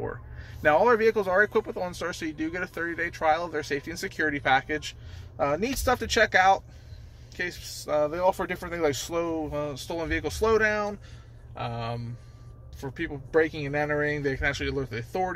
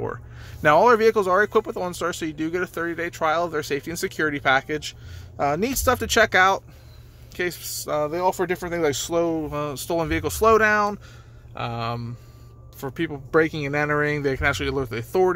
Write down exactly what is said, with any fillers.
Now, all our vehicles are equipped with OnStar, so you do get a thirty day trial of their safety and security package. Uh, neat stuff to check out. In case uh, they offer different things like slow uh, stolen vehicle slowdown. Um, for people breaking and entering, they can actually alert the authorities.